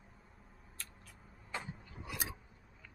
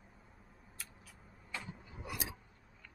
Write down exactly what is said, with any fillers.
(no speech)